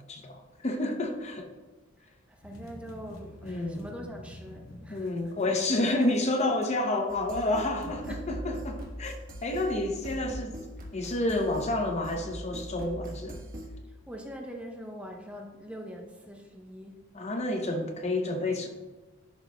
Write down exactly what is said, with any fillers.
知道。反正就嗯什么都想吃。嗯，我也是。你说到我现在好好饿啊。哎，那你现在是你是晚上了吗？还是说是中午还是？我现在这边是晚上六点四十一。啊，那你准可以准备吃